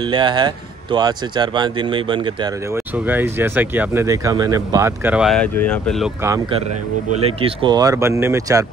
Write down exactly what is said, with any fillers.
लिया है तो आज से चार पाँच दिन में ही बन के तैयार हो जाएगा। सो गाइस, जैसा कि आपने देखा मैंने बात करवाया, जो यहाँ पे लोग काम कर रहे हैं वो बोले कि इसको और बनने में चार